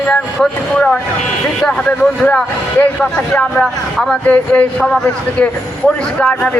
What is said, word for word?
ক্ষতিপূরণ দিতে হবে বন্ধুরা, এই কথাটি আমরা আমাদের এই সমাবেশ থেকে পরিষ্কারভাবে